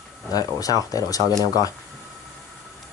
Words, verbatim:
Đấy, ổ sau, test ổ sau cho anh em coi.